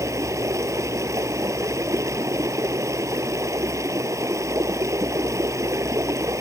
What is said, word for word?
(no speech)